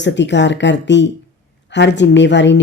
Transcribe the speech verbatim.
ਸਤਿਕਾਰ ਕਰਦੀ। ਹਰ ਜ਼ਿੰਮੇਵਾਰੀ